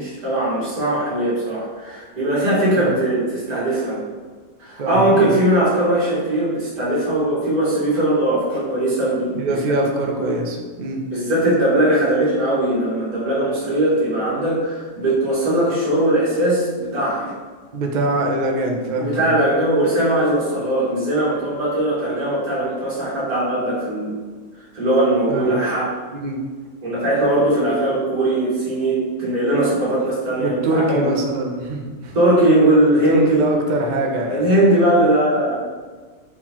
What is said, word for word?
طبعا مش صناعة محلية بصراحة، يبقى فيها فكرة بت- تستهدفها. اه ممكن في منها افكار وحشة كتير بتستهدفها، وفي بس في برضه افكار كويسة. بيبقى فيها أفكار كويسة. مم. بالذات الدبلجة خدمتنا أوي، لما الدبلجة مصرية تبقى عندك بتوصل لك الشعور والإحساس بتاعها، بتاع الأجانب، فاهم. بتاع الأجنبي، ورسالة عايز يوصلها لك، مش زي لما تقعد بقى تقرا ترجمة بتاع، لما أنت مثلا حد عمل لك في ال- في اللغة الموجودة فاهم. حق. مم. ونفعتنا برضه في الأفلام الكوري الصيني، تنقل لنا ثقافات ناس تانية حاجة والتركي والله. مثلا. تركي التركي ده والهندي. أكتر حاجة. الهندي بقى اللي ده